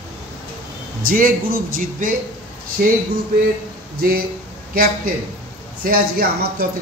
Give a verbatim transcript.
যে গ্রুপ জিতবে সেই গ্রুপের যে ক্যাপ্টেন সে আজকে আমার তরফে